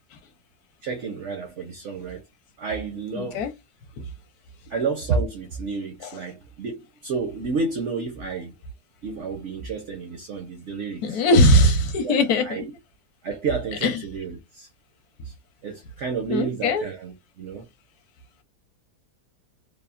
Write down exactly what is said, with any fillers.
checking rather for the song, right? I love Okay. I love songs with lyrics. Like the, so the way to know if I if I will be interested in the song is the lyrics. I I pay attention to lyrics. It's kind of lyrics that Okay. can, you know,